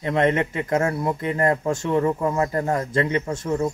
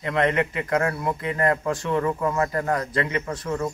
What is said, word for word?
એમાં electric current મૂકીને પશુઓ રોકવા માટેના જંગલી પશુઓ રોક